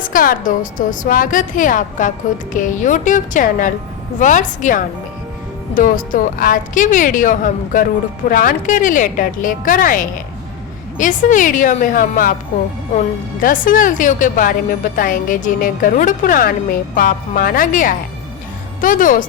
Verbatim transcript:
नमस्कार दोस्तों, स्वागत है आपका खुद के YouTube चैनल वर्ड्स ज्ञान में। दोस्तों, आज की वीडियो हम गरुड़ पुराण के रिलेटेड लेकर आए हैं। इस वीडियो में हम आपको उन दस गलतियों के बारे में बताएंगे जिन्हें गरुड़ पुराण में पाप माना गया है। तो दोस्तों